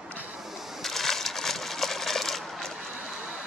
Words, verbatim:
(no speech)